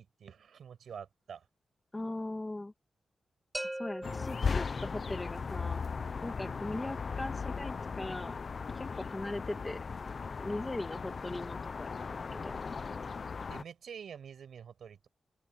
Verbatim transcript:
っていう気持ちはあった。ああ、そうや、私、泊まったホテルがさ、なんか盛岡市街地から結構離れてて、湖のほとりのとこやったけど。え、めっちゃいいやん、湖のほとりと。